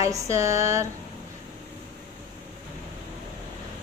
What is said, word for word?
Bye sir.